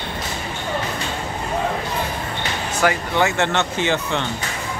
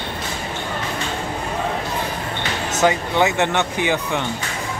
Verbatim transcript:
It's like, like the Nokia phone.